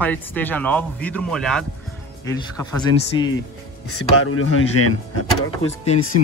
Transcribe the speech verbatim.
parede esteja nova, o vidro molhado, ele fica fazendo esse, esse barulho rangendo. É a pior coisa que tem nesse mundo.